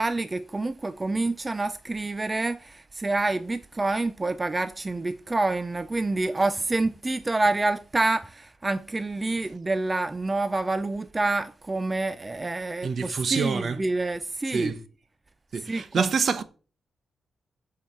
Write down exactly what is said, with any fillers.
che comunque cominciano a scrivere: se hai Bitcoin puoi pagarci in Bitcoin. Quindi ho sentito la realtà anche lì della nuova valuta come eh, in diffusione. Possibile. Sì, sì, sì. Sì. La stessa cosa